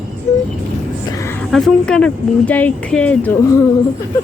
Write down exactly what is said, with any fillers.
아 손가락 모자이크 해줘.